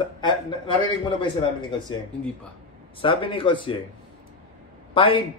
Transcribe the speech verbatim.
Uh, narinig mo na ba yung sinabi ni Coach Yeng? Hindi pa. Sabi ni Coach Yeng, five